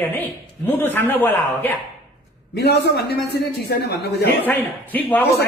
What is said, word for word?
नि मुटु छाम्न बोला हो क्या मिलाउँछ भन्ने मान्छे नै ठीक छैन भन्न खोजेको ठीक छैन ठीक भएको